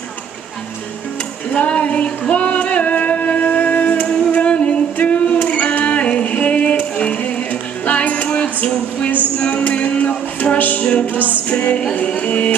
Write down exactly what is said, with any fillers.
Like water running through my hair, like words of wisdom in the crush of despair.